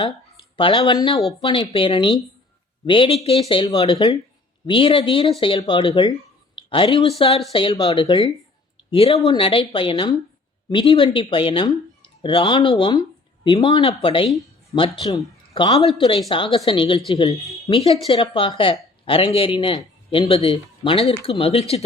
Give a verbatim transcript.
பலவண்ண ஒப்பனை பேரணி, வேடிக்கை செயல்பாடுகள், வீரதீர செயல்பாடுகள், அறிவுசார் செயல்பாடுகள், இரவு நடைப்பயணம், மிதிவண்டி பயணம், இராணுவம், விமானப்படை மற்றும் காவல்துறை சாகச நிகழ்ச்சிகள் மிகச் சிறப்பாக அரங்கேறின என்பது மனதிற்கு மகிழ்ச்சி